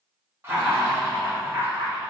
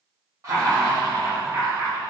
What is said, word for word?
(no speech)